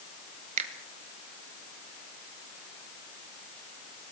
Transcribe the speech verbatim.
(no speech)